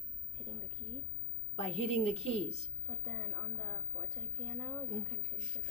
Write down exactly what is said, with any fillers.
Hitting the key? By hitting the keys. But then on the forte piano, you mm. can change the